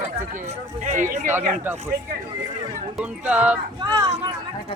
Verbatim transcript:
থেকে এই দারুণটা কোনটা